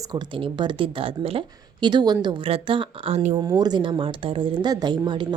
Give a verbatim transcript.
ಕೊಡ್ತೀನಿ ಬರೆದಿದ್ದಾದಮೇಲೆ. ಇದು ಒಂದು ವ್ರತ ನೀವು ಮೂರು ದಿನ ಮಾಡ್ತಾ ಇರೋದ್ರಿಂದ ದಯಮಾಡಿ